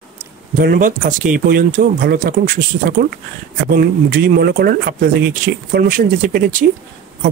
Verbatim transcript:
ধন্যবাদ। আজকে এই পর্যন্ত। ভালো থাকুন, সুস্থ থাকুন, এবং যদি মনে করেন আপনাদেরকে কিছু ইনফরমেশন দিতে পেরেছি